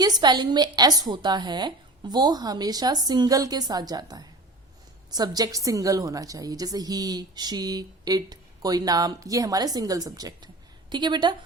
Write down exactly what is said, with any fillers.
ये स्पेलिंग में एस होता है वो हमेशा सिंगल के साथ जाता है। सब्जेक्ट सिंगल होना चाहिए, जैसे ही, शी, इट, कोई नाम, ये हमारे सिंगल सब्जेक्ट है। ठीक है बेटा।